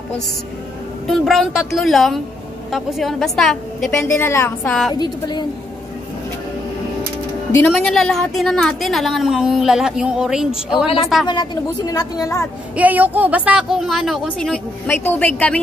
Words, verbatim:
Tapos, tool brown tatlo lang. Tapos yun, basta, depende na lang sa... Ay, dito pala yan. Di naman yan lalahatin na natin. Alangan mga lalahat yung orange. Oh, Ewan, basta. Natin, natin, ubusin na natin yan lahat. Eh, ayoko. Basta kung ano, kung sino, may tubig kami.